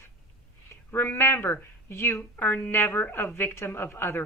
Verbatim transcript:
Remember, you are never a victim of others.